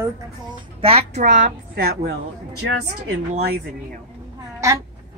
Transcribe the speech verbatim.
backdrop that will just enliven you. And